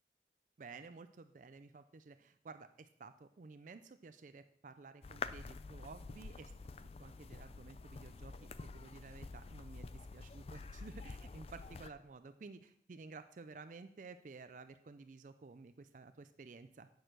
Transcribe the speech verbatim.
Bene, molto bene, mi fa piacere. Guarda, è stato un immenso piacere parlare con te del tuo hobby e soprattutto anche dell'argomento videogiochi che devo dire la verità non mi è dispiaciuto in particolar modo. Quindi ti ringrazio veramente per aver condiviso con me questa tua esperienza.